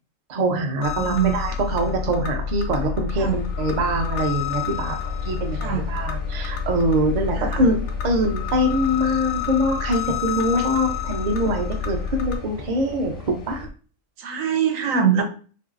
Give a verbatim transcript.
โทรหาแล้วก็รับไม่ได้เพราะเขาจะโทรหาพี่ก่อนว่าคุณเทพเป็นยังไงบ้างอะไรอย่างเงี้ยพี่บาสพี่เป็นยังไงบ้างเออนั่นแหละก็คือตื่นเต้นมากเพราะว่าใครจะไปรู้ว่าแผ่นดินไหวจะเกิดขึ้นในกรุงเทพถูกปะใช่ค่ะแล้ว